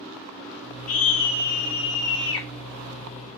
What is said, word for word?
(no speech)